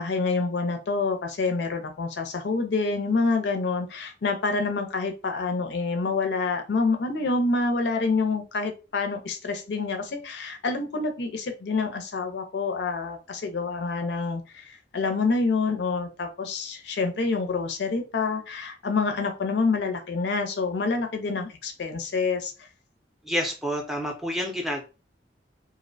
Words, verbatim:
bahay ngayong buwan na 'to kasi meron akong sasahudin, yung mga gano'n. Na para naman kahit paano, eh, mawala ma ano yun, mawala rin yung kahit paanong stress din niya. Kasi alam ko nag-iisip din ang asawa ko, ah, kasi gawa nga ng alam mo na yun, o tapos siyempre yung grocery pa. Ang mga anak ko naman malalaki na, so malalaki din ang expenses. Yes po, tama po 'yang gina